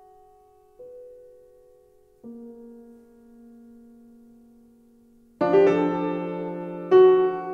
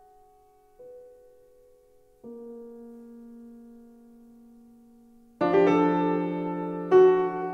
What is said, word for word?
(no speech)